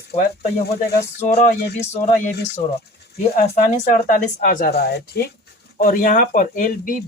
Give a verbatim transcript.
Square, तो ये हो जाएगा सोलह, ये भी सोलह, ये भी सोलह, ये आसानी से अड़तालीस आ जा रहा है। ठीक, और यहाँ पर एल बी